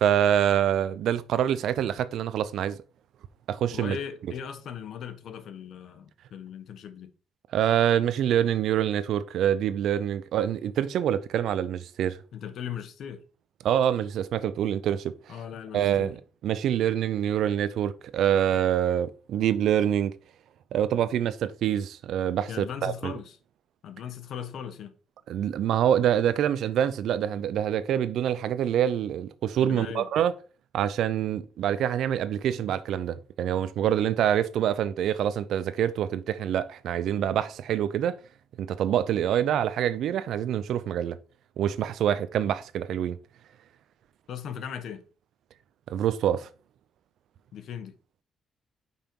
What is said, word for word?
فده القرار اللي ساعتها اللي اخدت، اللي انا خلاص انا عايز اخش هو الماشين ايه ايه اصلا المواد اللي بتاخدها في ال في الانترنشيب دي؟ الماشين ليرنينج، نيورال نتورك، ديب ليرنينج. انترنشيب ولا بتتكلم على الماجستير؟ انت بتقولي ماجستير. اه اه ماجستير، سمعت بتقول انترنشيب. اه لا الماجستير. ماشين ليرنينج، نيورال نتورك، ديب ليرنينج، وطبعا في ماستر ثيز، بحث دي ادفانسد بتاع. خالص، ادفانسد خالص خالص يعني. ما هو ده ده كده مش ادفانسد، لا ده ده ده كده بيدونا الحاجات اللي هي القشور من البداية. بره، عشان بعد كده هنعمل ابلكيشن بقى على الكلام ده. يعني هو مش مجرد اللي انت عرفته بقى فانت ايه خلاص انت ذاكرت وهتمتحن، لا احنا عايزين بقى بحث حلو كده، انت طبقت الاي اي ده على حاجه كبيره، احنا عايزين ننشره في مجله، ومش بحث واحد، كام بحث كده حلوين. انت اصلا في جامعة ايه؟ فروست واقف. دي فين دي؟